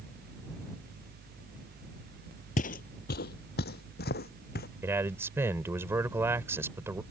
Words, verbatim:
It added spin to his vertical axis, but the